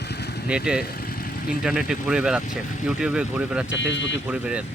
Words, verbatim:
নেটে ইন্টারনেটে ঘুরে বেড়াচ্ছে, ইউটিউবে ঘুরে বেড়াচ্ছে, ফেসবুকে ঘুরে বেড়াচ্ছে।